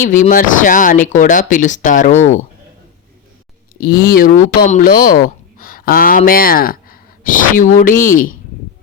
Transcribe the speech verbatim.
విమర్శ అని కూడా పిలుస్తారు. ఈ రూపంలో ఆమె శివుడి